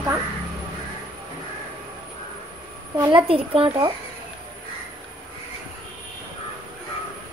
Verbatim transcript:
നല്ല തിരിക്കണം കേട്ടോ.